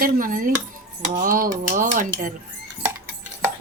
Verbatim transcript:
మనని wow wow అంటారు.